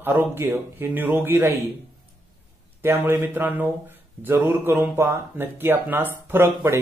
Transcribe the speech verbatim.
आरोग्य हे निरोगी राहील। त्यामुळे मित्रांनो जरूर करून पहा, नक्की आपणास फरक पडेल।